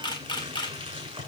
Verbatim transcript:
(no speech)